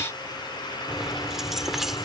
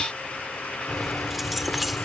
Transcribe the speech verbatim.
(no speech)